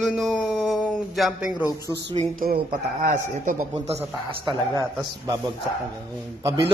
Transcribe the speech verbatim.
Nung jumping rope, suswing to pataas. Ito papunta sa taas talaga. Tapos babagsak ng pabilo.